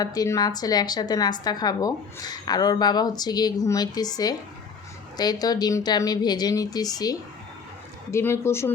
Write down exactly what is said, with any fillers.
তিন মা ছেলে একসাথে নাস্তা খাবো। আর ওর বাবা হচ্ছে গিয়ে ঘুমাইতেছে, তাই তো ডিমটা আমি ভেজে নিতেছি। ডিমের কুসুম